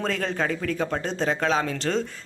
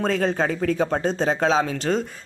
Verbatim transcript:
முறைகள் கடைபிடிக்கப்பட்டு திறக்கலாம் என்று